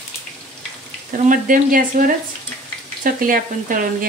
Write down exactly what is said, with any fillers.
तर मध्यम गॅसवरच चकली आपण तळून घ्या.